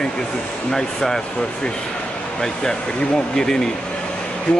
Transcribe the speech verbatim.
I think it's a nice size for a fish like that, but he won't get any